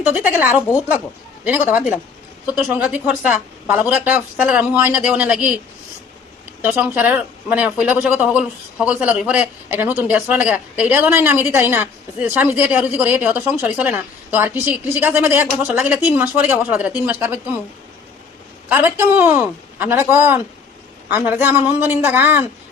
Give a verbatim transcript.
তো দিতে গেলে আরো বহুত লাগবো, জেনে কথা বাদ দিলাম। চতুর সংক্রান্তি খরচা বালা বুড়া একটা স্যালার আমি হয় না দেওয়ানে লাগি, তো সংসারের মানে পয়লা বৈশাখ তো সকল সকল স্যালার পরে একটা নতুন ড্রেস করা লাগে, তো এটা জানাই না আমি দিতাই না, স্বামী যে এটা রুজি করে এটা তো সংসারই চলে না। তো আর কৃষি কৃষি কাজে মধ্যে একবার ফসল লাগিলে তিন মাস পরে ফসল দিলে তিন মাস কারবাইত কেমন কারবাইত কেমন আপনারা কন, আপনারা যে আমার মন্দ নিন্দা গান